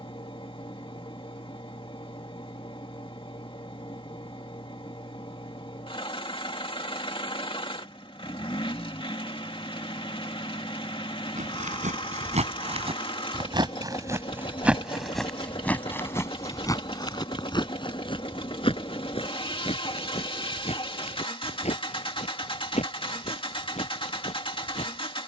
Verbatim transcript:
(no speech)